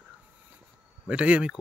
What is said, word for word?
এটাই আমি